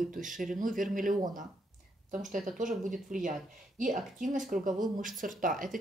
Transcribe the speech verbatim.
то есть ширину вермиллиона, потому что это тоже будет влиять. И активность круговых мышц рта. Это